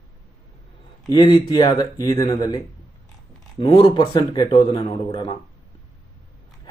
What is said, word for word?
ಈ ರೀತಿಯಾದ ಈ ದಿನದಲ್ಲಿ ನೂರು ಪರ್ಸೆಂಟ್ ಕೆಟ್ಟೋದನ್ನು ನೋಡಿಬಿಡೋಣ.